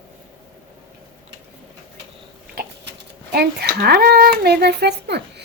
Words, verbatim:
And ta-da! I made my first one.